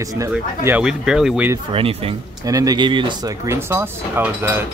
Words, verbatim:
It's yeah, we barely waited for anything. And then they gave you this uh, green sauce. How was that?